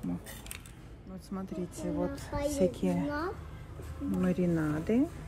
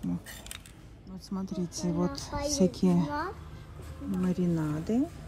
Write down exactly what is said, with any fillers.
Вот смотрите, вот всякие маринады.